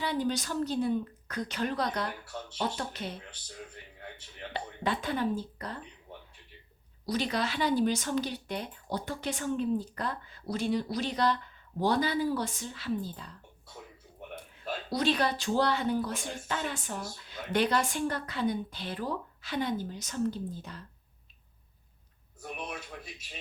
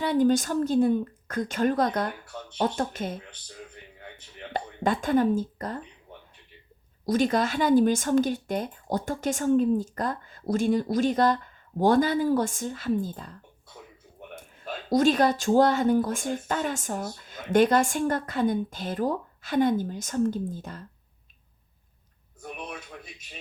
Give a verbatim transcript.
하나님을 섬기는 그 결과가 어떻게 나, 나타납니까? 우리가 하나님을 섬길 때 어떻게 섬깁니까? 우리는 우리가 원하는 것을 합니다. 우리가 좋아하는 것을 따라서 내가 생각하는 대로 하나님을 섬깁니다.